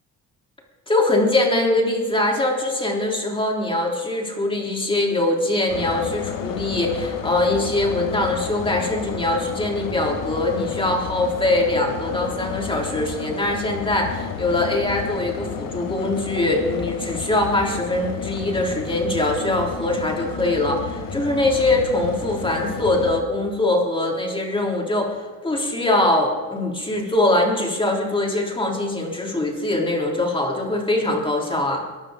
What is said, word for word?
就很简单一个例子啊，像之前的时候，你要去处理一些邮件，你要去处理呃一些文档的修改，甚至你要去建立表格，你需要耗费两个到三个小时的时间。但是现在有了 A I 作为一个辅助工具，你只需要花十分之一的时间，你只要需要核查就可以了。就是那些重复繁琐的工作和那些任务就不需要你去做了，你只需要去做一些创新型、只属于自己的内容就好了，就会非常高效啊。